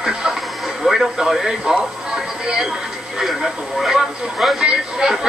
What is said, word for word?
Voy a ir a un caballero y